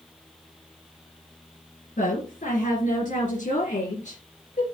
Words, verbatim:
Both, I have no doubt, at your age.